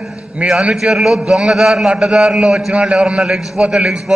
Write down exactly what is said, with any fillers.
మీ అనుచరులు దొంగదారులు అడ్డదారులు వచ్చిన వాళ్ళు ఎవరన్నా లెగిసిపోతే లెగిసిపో